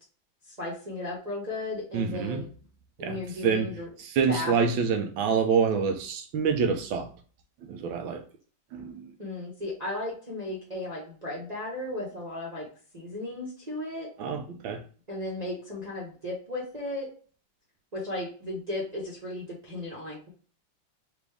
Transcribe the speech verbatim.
slicing it up real good, and then Mhm. when Yeah, you're using thin the thin bath slices and olive oil, a smidget of salt is what I like. mm, see, I like to make a, like, bread batter with a lot of, like, seasonings to it, Oh, okay. and then make some kind of dip with it, which, like, the dip is just really dependent on, like